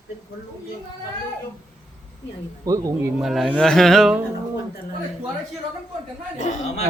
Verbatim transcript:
เป็นคนลุกยุบคนลุกยุบโอ้ยองค์อิงมาแล้วเนอะแต่ละคนแต่ละคนหัวเราขี่รถน้ำก้นกันมาเนี่ย